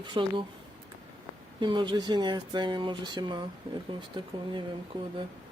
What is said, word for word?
do przodu. Mimo, że się nie chce, mimo, że się ma jakąś taką, nie wiem, kurde,